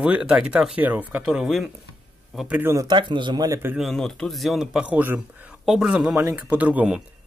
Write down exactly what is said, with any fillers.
Вы, да, Guitar Hero, в которой вы в определенный такт нажимали определенную ноту. Тут сделано похожим образом, но маленько по-другому.